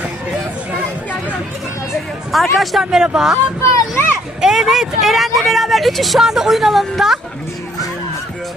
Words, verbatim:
Arkadaşlar merhaba. Evet, Eren'le beraber üçü şu anda oyun alanında.